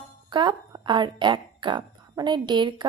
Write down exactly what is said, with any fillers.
cup আর এক cup মানে দেড় কাপ